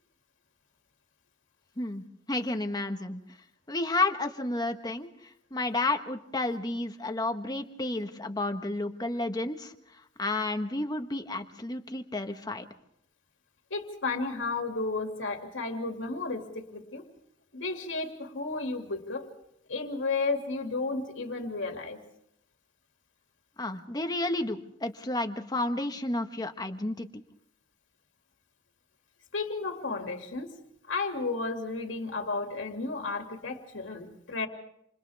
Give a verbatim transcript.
Hmm, I can imagine. We had a similar thing. My dad would tell these elaborate tales about the local legends, and we would be absolutely terrified. It's funny how those chi- childhood memories stick with you. They shape who you become in ways you don't even realize. Ah, they really do. It's like the foundation of your identity. Speaking of foundations, I was reading about a new architectural trend.